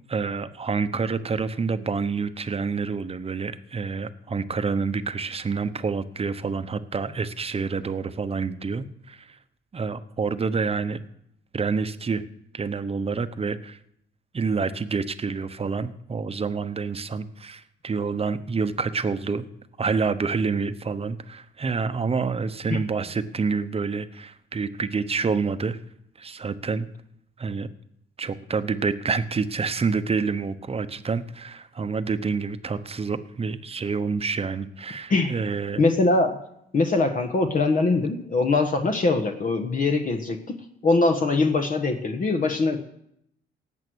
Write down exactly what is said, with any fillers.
Ee, Ankara tarafında banliyö trenleri oluyor. Böyle e, Ankara'nın bir köşesinden Polatlı'ya falan, hatta Eskişehir'e doğru falan gidiyor. Ee, Orada da yani tren eski genel olarak ve illaki geç geliyor falan. O zaman da insan diyor lan yıl kaç oldu hala böyle mi falan. Ya, ama senin bahsettiğin gibi böyle büyük bir geçiş olmadı. Zaten hani çok da bir beklenti içerisinde değilim o, o açıdan. Ama dediğin gibi tatsız bir şey olmuş yani. Ee, Mesela mesela kanka o trenden indim. Ondan sonra şey olacak. O bir yere gezecektik. Ondan sonra yılbaşına denk geliyor. Yılbaşını